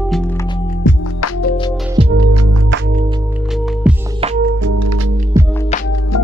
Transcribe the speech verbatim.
(no speech)